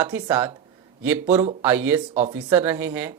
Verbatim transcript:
साथ ही साथ ये पूर्व आई ए एस ऑफिसर रहे हैं